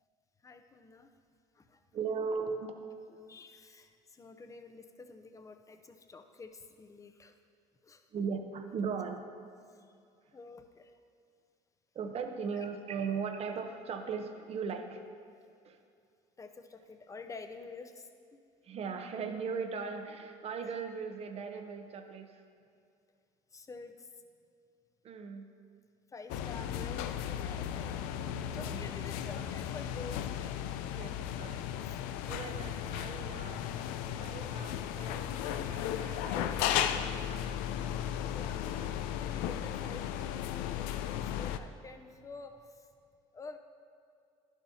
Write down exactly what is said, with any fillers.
Hi Purna. Hello. So today we'll discuss something about types of chocolates we eat. Yeah, go on. Okay. So continue. So what type of chocolates you like? Types of chocolate. All dairy milks. Yeah, I knew it all. All girls will say dairy milk chocolates. Silks. Mm. Five star milk. Chocolate is a chocolate for those. And so, uh,